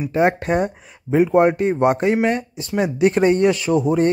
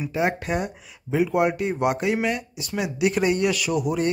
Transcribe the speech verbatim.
Intact है। Build quality वाकई में इसमें दिख रही है, शो हो रही है।